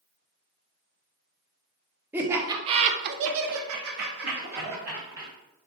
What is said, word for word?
(no speech)